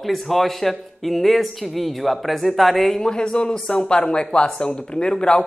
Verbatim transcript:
Rocha, e neste vídeo apresentarei uma resolução para uma equação do primeiro grau